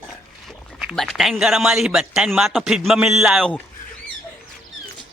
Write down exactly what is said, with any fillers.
બધાને ગરમ આલી બધાને માં તો ફ્રીજમાં મેલી લાવ્યો હું